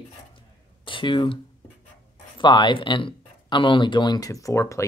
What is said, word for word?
two, five, and I'm only going to four places.